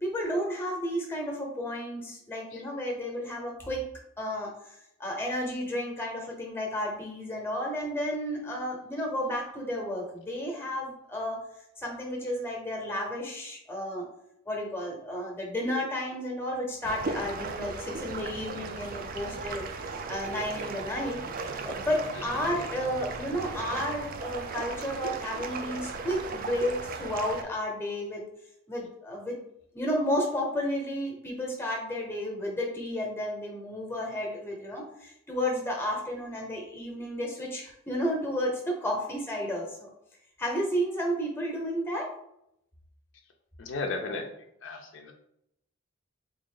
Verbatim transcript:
people don't have these kind of a points, like you know, where they will have a quick uh, uh, energy drink kind of a thing like R Ts and all, and then uh, you know, go back to their work. They have uh, something which is like their lavish, uh, what do you call, uh, the dinner times and all, which start at you know, like six in the evening and it goes till uh, nine in the night. Uh, but our uh, you know, our uh, culture of having these quick breaks throughout our day with with uh, with you know, most popularly people start their day with the tea, and then they move ahead with, you know, towards the afternoon and the evening they switch, you know, towards the coffee side also. Have you seen some people doing that? Yeah, definitely. I've seen